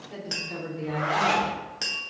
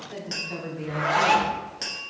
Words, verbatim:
That discovered the idea.